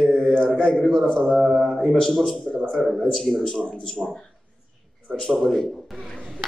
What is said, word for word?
Και αργά ή γρήγορα θα είμαι σίγουρος ότι θα καταφέρουμε. Έτσι γίνεται στον αθλητισμό. Ευχαριστώ πολύ.